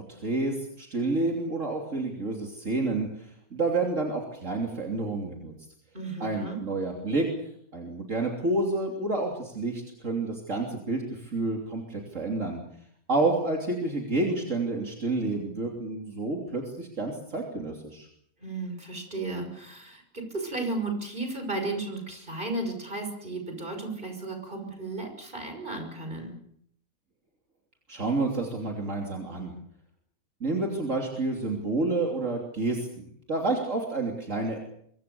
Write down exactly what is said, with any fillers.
Porträts, Stillleben oder auch religiöse Szenen. Da werden dann auch kleine Veränderungen genutzt. Ein Mhm. neuer Blick, eine moderne Pose oder auch das Licht können das ganze Bildgefühl komplett verändern. Auch alltägliche Gegenstände in Stillleben wirken so plötzlich ganz zeitgenössisch. Hm, verstehe. Gibt es vielleicht auch Motive, bei denen schon kleine Details die Bedeutung vielleicht sogar komplett verändern können? Schauen wir uns das doch mal gemeinsam an. Nehmen wir zum Beispiel Symbole oder Gesten. Da reicht oft eine kleine